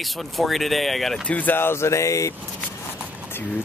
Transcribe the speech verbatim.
Nice one for you today. I got a two thousand eight, two